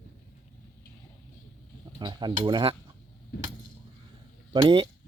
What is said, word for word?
ท่านดูนะฮะตัวนี้